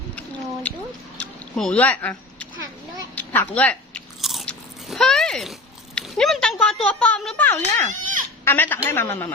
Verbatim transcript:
หมูด้วยหมูด้วยอ่ะผักด้วยผักด้วยเฮ้ยนี่มันแตงกวาตัวปลอมหรือเปล่าเนี่ยอ่ะแม่ตักให้มามามา